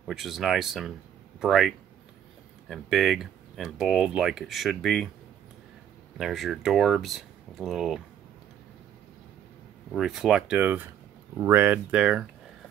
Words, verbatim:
which is nice and bright and big and bold like it should be. There's your Dorbz with a little reflective red there.